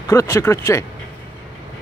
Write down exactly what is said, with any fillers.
그렇지, 그렇지.